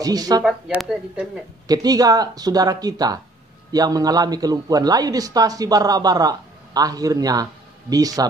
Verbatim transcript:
Jisat ketiga saudara kita yang mengalami kelumpuhan layu di stasi bara-bara akhirnya bisa